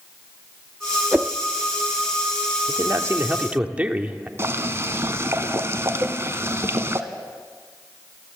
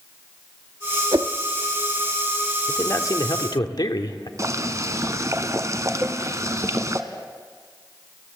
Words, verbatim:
It did not seem to help you to a theory.